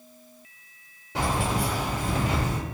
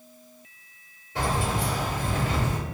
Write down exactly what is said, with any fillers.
(no speech)